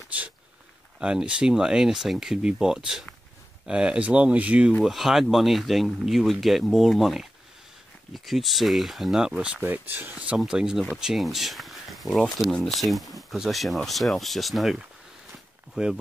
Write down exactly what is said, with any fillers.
bought, and it seemed like anything could be bought. Uh, as long as you had money, then you would get more money. You could say, in that respect, some things never change. We're often in the same position ourselves just now, whereby